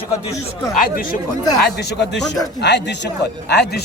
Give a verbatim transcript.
দুইশো আয় দুইশো আয় দুইশো দুইশো আয় দুইশো আয় দুইশো